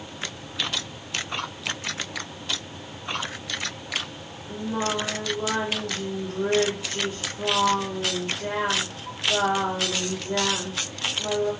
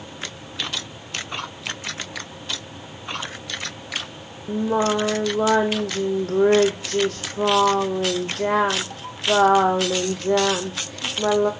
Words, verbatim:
My London Bridge is falling down, falling down. My